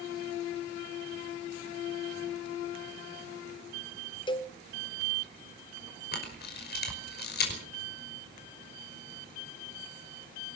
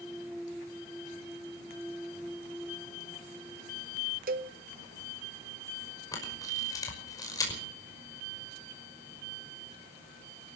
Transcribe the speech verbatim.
(no speech)